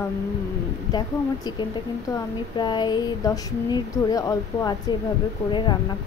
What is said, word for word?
দেখো আমার চিকেনটা কিন্তু আমি প্রায় দশ মিনিট ধরে অল্প আঁচে এভাবে করে রান্না